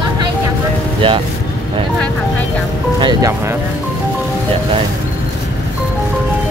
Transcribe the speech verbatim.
Có hai chồng anh. Dạ. Em hai phần hai chồng. Hai vợ chồng hả? Dạ, dạ đây.